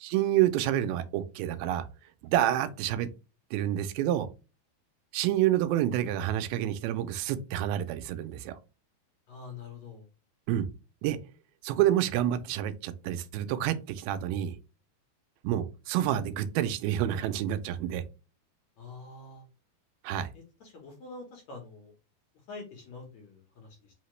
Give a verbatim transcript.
親友と喋るのはオッケーだから、ダーって喋ってるんですけど、親友のところに誰かが話しかけに来たら僕スッて離れたりするんですよ。ああ、なるほど。うん。で、そこでもし頑張って喋っちゃったりすると帰ってきた後に、もうソファーでぐったりしてるような感じになっちゃうんで、ああ。はい。えっと、確かご相談を確かあの、抑えてしまうという話でした